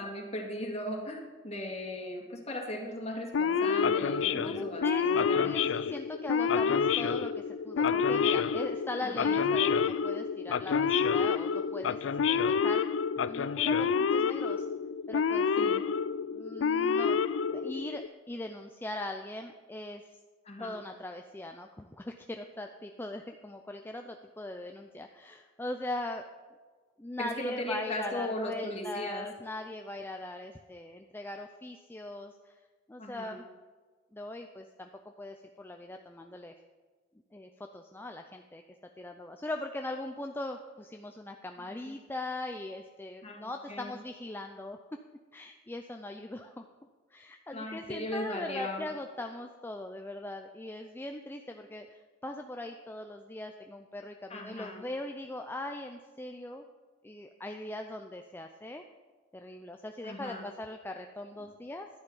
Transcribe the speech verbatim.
muy perdido de, pues, para ser más responsable con su Attention, gasto. Sí, attention, siento que agotamos todo lo que attention, se pudo, porque mira, attention, eh, está la ley esta de que no attention, puedes tirar la basura o no attention, puedes, este, dejar attention, mm, puros puntos attention. negros, pero pues, Sí, mm, no, ir y denunciar a alguien es toda ajá, una travesía, ¿no? Como cualquier otro tipo de como cualquier otro tipo de denuncia. O sea, pero es que no nadie va a tenían ir a dar caso los policías. vueltas, nadie va a ir a dar, este, entregar oficios, o sea, Ajá, de hoy, pues, tampoco puedes ir por la vida tomándole, eh, fotos, ¿no? A la gente que está tirando basura, porque en algún punto pusimos una ajá, camarita y, este, ah, no, te estamos okey. vigilando, y eso no ayudó. Así No, que sí, siento les de verdad que valió. agotamos todo, de verdad, y es bien triste porque paso por ahí todos los días, tengo un perro y camino y lo Ajá, veo y digo: "Ay, ¿en serio?". Y hay días donde se hace terrible, o sea, si deja de ajá. pasar el carretón dos días,